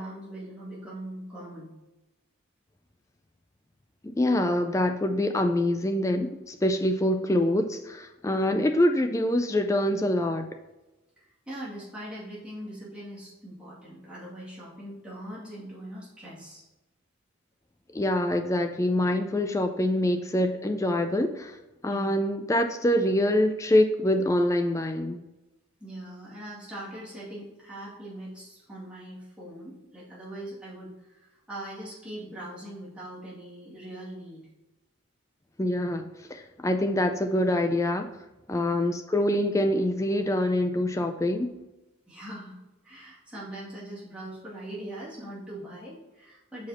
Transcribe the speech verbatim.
will you know become common. Yeah, that would be amazing then, especially for clothes, and it would reduce returns a lot. Yeah, despite everything, discipline is important. Otherwise, shopping turns into you know stress. Yeah, exactly. Mindful shopping makes it enjoyable, and that's the real trick with online buying. Yeah, and I've started setting app limits on my phone. Like otherwise, I would uh, I just keep browsing without any real need. Yeah, I think that's a good idea. Um, scrolling can easily turn into shopping. Yeah, sometimes I just browse for ideas, not to buy. But